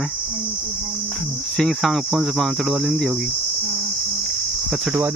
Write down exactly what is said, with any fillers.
सिंह सांग पुंज पान चढ़वा लेंदी होगी। हाँ, हाँ। छुटवा